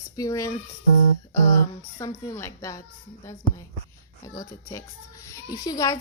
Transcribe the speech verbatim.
experienced um something like that. That's my I got a text. If you guys